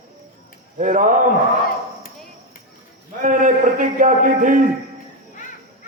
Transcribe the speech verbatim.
हे राम, मैंने प्रतिज्ञा की थी